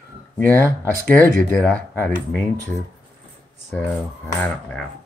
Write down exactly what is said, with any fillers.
Yeah, I scared you, did I? I didn't mean to. So, I don't know.